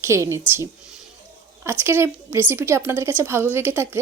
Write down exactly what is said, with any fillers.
খেয়ে নিচ্ছি। আজকের এই রেসিপিটি আপনাদের কাছে ভালো লেগে থাকলে